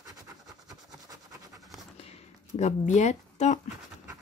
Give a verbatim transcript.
gabbietta,